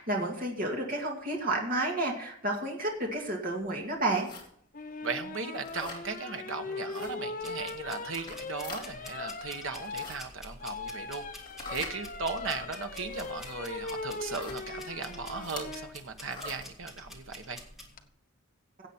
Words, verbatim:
là vẫn sẽ giữ được cái không khí thoải mái nè và khuyến khích được cái sự tự nguyện đó bạn. Vậy không biết là trong các cái hoạt động nhỏ đó bạn, chẳng hạn như là thi giải đố này, hay là thi đấu thể thao tại văn phòng như vậy luôn, thì cái yếu tố nào đó nó khiến cho mọi người họ thực sự họ cảm thấy gắn bó hơn sau khi mà tham gia những cái hoạt động như vậy vậy?